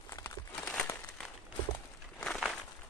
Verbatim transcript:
(no speech)